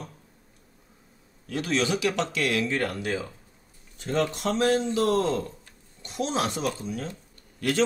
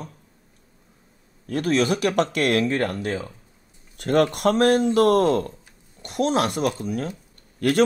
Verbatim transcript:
얘도 여섯 개밖에 연결이 안 돼요. 제가 커맨더 코어는 안 써봤거든요. 예전